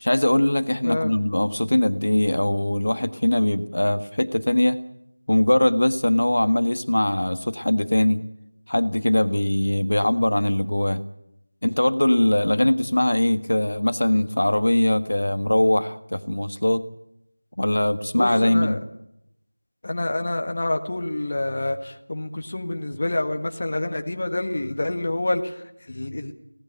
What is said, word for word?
مش عايز اقول لك احنا كنا اه. بنبقى مبسوطين قد ايه، او الواحد فينا بيبقى في حتة تانية بمجرد بس ان هو عمال يسمع صوت حد تاني، حد كده بي... بيعبر عن اللي جواه. انت برضو ال- الاغاني بتسمعها ايه، ك... مثلا في عربية، كمروح، كفي مواصلات، ولا بتسمعها بص دايما؟ انا انا انا انا على طول آه، ام كلثوم بالنسبه لي، او مثلا الاغاني القديمه، ده ال- ده اللي هو ال- ال-